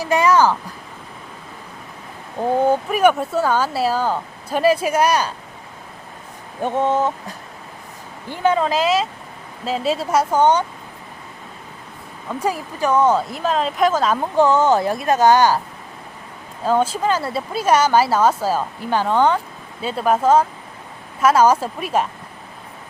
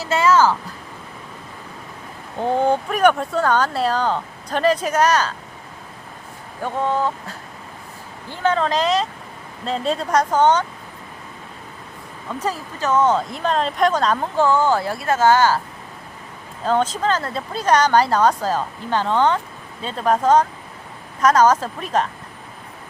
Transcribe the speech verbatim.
인데요. 오, 뿌리가 벌써 나왔네요. 전에 제가 요거 이만 원에 네, 레드 바선 엄청 이쁘죠. 이만 원에 팔고 남은 거 여기다가 어, 심어놨는데 뿌리가 많이 나왔어요. 이만 원 레드 바선 다 나왔어요. 뿌리가